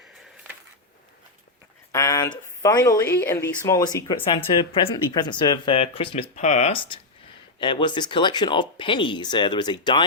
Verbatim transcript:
And finally, in the smaller Secret Santa present, the presents of uh, Christmas past, uh, was this collection of pennies. Uh, there was a dime